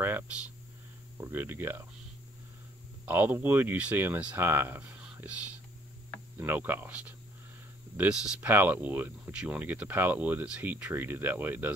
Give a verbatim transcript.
wraps, we're good to go. All the wood you see in this hive is no cost. This is pallet wood, which you want to get the pallet wood that's heat treated. That way it doesn't